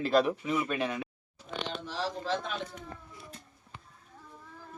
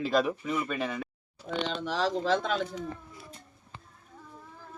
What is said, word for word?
కాదు నువ్వుల పిండేనండి. నాకు వెళ్తాను